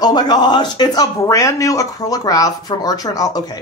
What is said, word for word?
Oh my gosh, it's a brand new acrylograph from Archer and Olive. Okay,